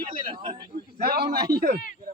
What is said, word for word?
Sao ông này